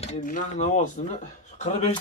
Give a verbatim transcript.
Endi narx-navosini qirq besh